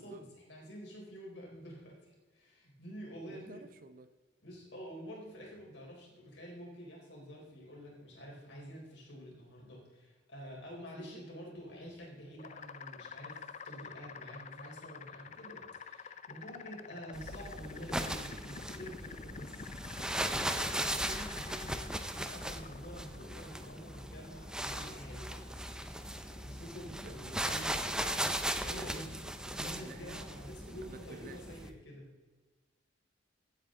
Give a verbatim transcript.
بالظبط. احنا عايزين نشوف يوم بقى من دلوقتي. دي والله ما تعرفش والله. مش اه وبرضه في الاخر ما بتعرفش، تخيل ممكن يحصل ظرف يقول لك مش عارف عايزينك في الشغل النهارده، آه او معلش انت برضه عيلتك بعيده عنك مش عارف تفضل قاعد معاهم فعايز تقعد معاهم كده. الموضوع بيبقى صعب